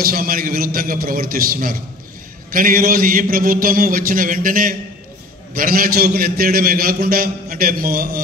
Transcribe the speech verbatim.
ప్రజాస్వామ్యానికి విరుద్ధంగా ప్రవర్తిస్తున్నారు. కానీ ఈరోజు ఈ ప్రభుత్వము వచ్చిన వెంటనే ధర్నా చౌక్ను ఎత్తేయడమే కాకుండా అంటే